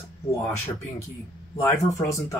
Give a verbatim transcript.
Wash a pinky. Live or frozen thigh?